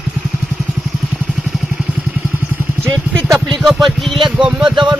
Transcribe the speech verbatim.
જેટલી તકલીફો પડી એટલે ગામમાં જવાનું